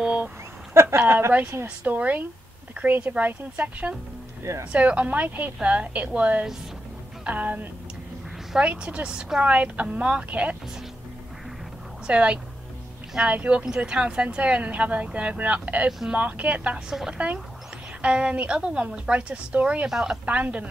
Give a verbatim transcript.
for uh, writing a story, the creative writing section. Yeah. So on my paper it was um, write to describe a market. So like uh, if you walk into a town centre and then they have like an open, open market, that sort of thing. And then the other one was write a story about abandonment.